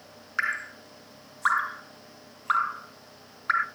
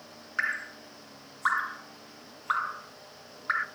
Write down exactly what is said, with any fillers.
(no speech)